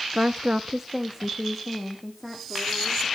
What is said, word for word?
Garth dropped his face into his hand and sat for a while.